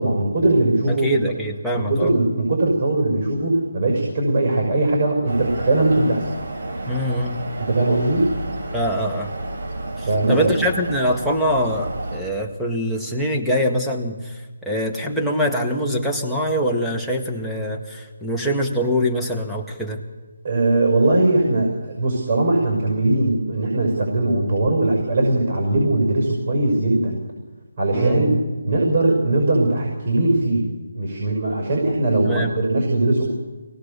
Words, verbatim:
من كتر اللي بيشوفه اكيد اكيد من فاهمك كتر اه. من كتر التطور اللي بيشوفه ما بقتش تستخدم اي حاجه، اي حاجه انت بتتخيلها ممكن تحصل. امم. انت فاهم قصدي؟ اه اه اه. طب انت فانا شايف ان اطفالنا آه، في السنين الجايه مثلا آه، تحب ان هم يتعلموا الذكاء الصناعي، ولا شايف ان انه شيء مش ضروري مثلا او كده؟ أه والله احنا بص، طالما احنا مكملين ان احنا نستخدمه ونطوره، لا يبقى لازم نتعلمه وندرسه كويس جدا علشان امم. نقدر نفضل متحكمين فيه. مش من- عشان احنا لو ما تمام. قدرناش ندرسه